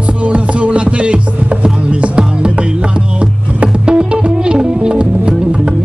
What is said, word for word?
Sola sola testa alle spalle della notte.